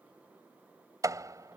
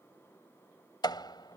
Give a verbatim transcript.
(no speech)